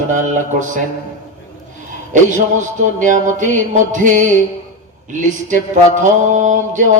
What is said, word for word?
আল্লাহ করছেন। এই সমস্ত নিয়ামতের মধ্যে লিস্টে প্রথম যে